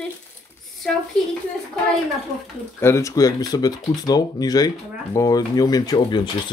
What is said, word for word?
Strzałki i tu jest kolejna powtórka. Eryczku, jakbyś sobie kucnął niżej, dobra, bo nie umiem cię objąć. Jesteś